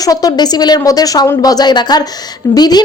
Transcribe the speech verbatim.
সত্তর ডেসিবেলের মধ্যে সাউন্ড বজায় রাখার বিধি